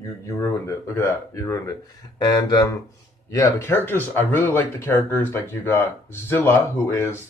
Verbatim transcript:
You you ruined it. Look at that. You ruined it. And um, yeah, the characters, I really like the characters. Like you got Zilla, who is